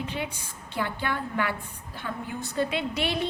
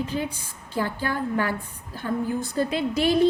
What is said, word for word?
carbohydrates क्या क्या max हम यूज़ करते हैं डेली